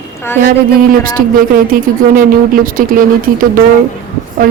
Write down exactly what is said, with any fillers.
यहाँ पे दीदी लिपस्टिक देख रही थी क्योंकि उन्हें न्यूड लिपस्टिक लेनी थी, तो दो और